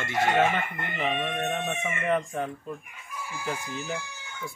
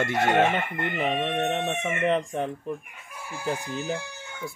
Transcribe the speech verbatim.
मेरा मकबूल नाम है मेरा, मैं समड़ियाल सियालकोट की तहसील है।